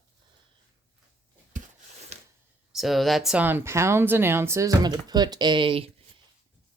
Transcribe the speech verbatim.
So that's on pounds and ounces. I'm going to put a